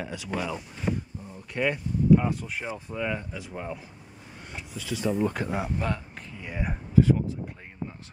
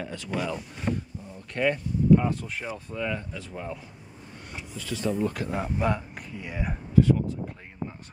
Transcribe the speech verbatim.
as well. Okay, parcel shelf there as well. Let's just have a look at that back. Yeah, just want to clean that.